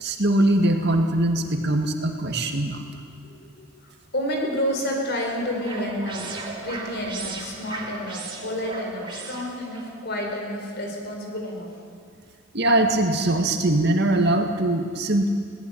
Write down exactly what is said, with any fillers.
Slowly, their confidence becomes a question mark. Women grows up trying to be enough, pretty enough, smart enough, polite enough, strong enough, quiet enough, responsible enough. Yeah, it's exhausting. Men are allowed to sim-